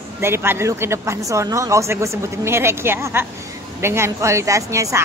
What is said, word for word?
daripada lu ke depan sono, nggak usah gue sebutin merek ya, dengan kualitasnya